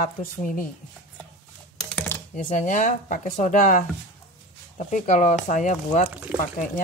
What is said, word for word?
seratus mililiter. Biasanya pakai soda, tapi kalau saya buat pakainya